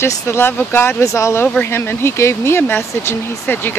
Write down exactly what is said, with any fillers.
Just the love of God was all over him, and he gave me a message, and he said, you